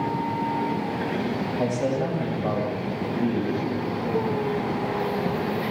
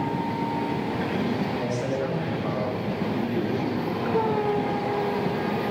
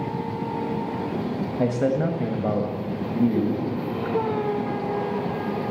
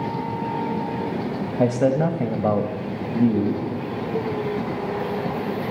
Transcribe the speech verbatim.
It says nothing about you.